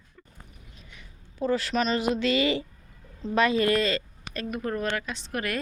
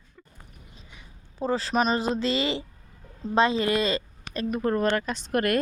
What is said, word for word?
পুরুষ মানুষ যদি বাহিরে এক দুপুর বেলা কাজ করে